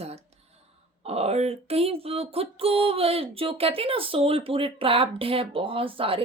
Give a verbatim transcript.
साथ। और कहीं व खुद को व जो कहते हैं ना सोल पूरे ट्रैप्ड है बहुत सारे